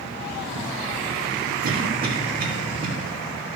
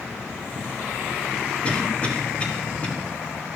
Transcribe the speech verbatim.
(no speech)